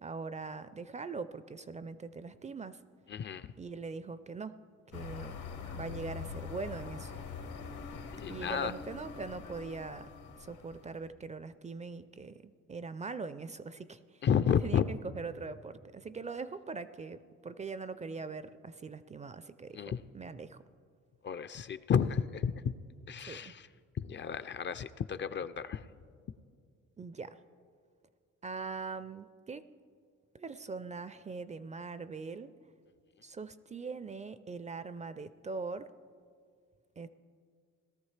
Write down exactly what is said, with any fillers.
ahora déjalo porque solamente te lastimas. Ujú. Y él le dijo que no, que va a llegar a ser bueno en eso. Y Y ella le dijo nada. que no, que no podía soportar ver que lo lastimen y que era malo en eso, así que tenía que escoger otro deporte. Así que lo dejó para que, porque ella no lo quería ver así lastimado, así que dijo, Mm, me alejo. pobrecito. Sí, Ya, dale, ahora sí, te toca preguntarme. ya. Am, ¿qué personaje de Marvel sostiene el arma de Thor? Eh,